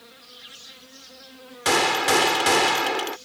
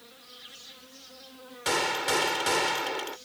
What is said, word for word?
(no speech)